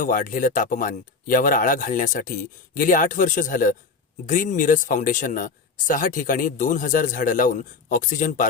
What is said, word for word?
वाढलेलं तापमान यावर आळा घालण्यासाठी गेली आठ वर्ष झालं ग्रीन मिरर्स फाउंडेशननं सहा ठिकाणी दोन हजार झाडं लावून ऑक्सिजन